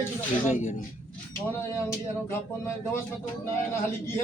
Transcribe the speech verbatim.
Bigay gani. Ano yang di ano gapon na gawas pa to na haligihan.